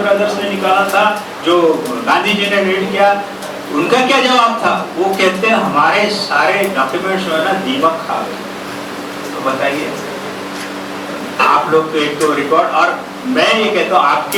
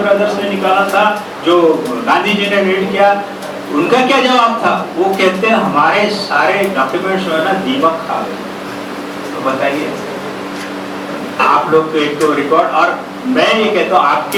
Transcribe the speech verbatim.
आदर्श ने निकाला था, जो गांधी जी ने रीड किया, उनका क्या जवाब था? वो कहते हैं हमारे सारे डॉक्यूमेंट्स जो है ना दीमक खा गए। तो बताइए, आप लोग तो एक तो रिकॉर्ड, और मैं ये कहता हूँ आपके